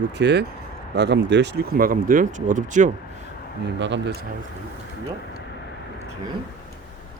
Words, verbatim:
이렇게 마감들, 실리콘 마감들 좀 어둡죠? 네, 마감들 잘 되어 있고요. 이렇게